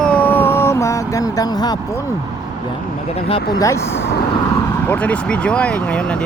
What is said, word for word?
Oh, magandang hapon. Yan, magandang hapon guys. For today's video ay ngayon nandito